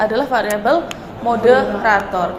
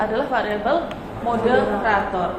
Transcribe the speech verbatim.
adalah variabel moderator.